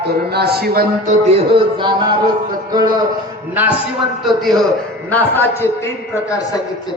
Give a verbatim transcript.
नाशिवंत देह जाणार सकळ नाशिवंत देह नासाचे तीन प्रकार सांगितले।